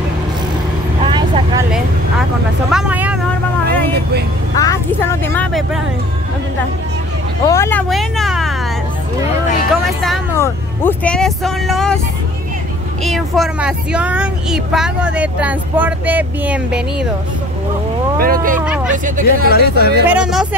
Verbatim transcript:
Ay, sacarle. Ah, con razón. Vamos allá, mejor vamos a ver ahí. Pues? Ah, aquí están los demás, ve, espérame. ¿Dónde está? Hola, buenas. Uy, ¿cómo estamos? Ustedes son los información y pago de transporte. Bienvenidos. Oh. Pero que yo siento que no, pero no sé.